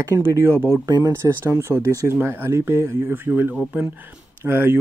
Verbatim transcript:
second video about payment system. So this is my Alipay. If you will open uh, you